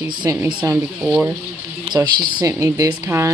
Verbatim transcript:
She sent me some before, so she sent me this kind.